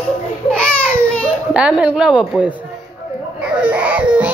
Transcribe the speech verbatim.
Dame el globo, pues.